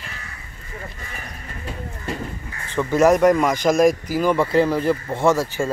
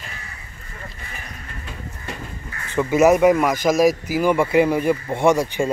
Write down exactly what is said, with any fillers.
सो बिलाल भाई माशाल्लाह ये तीनों बकरे मुझे बहुत अच्छे लगे।